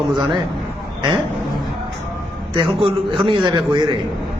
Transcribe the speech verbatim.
Muzane, eh? They have go look, only as I go here.